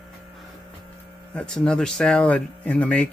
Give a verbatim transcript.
That's another salad in the making.